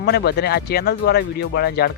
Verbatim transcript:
મને બધાને આ ચેનલ દ્વારા વિડીયો બનાવવાની જાણ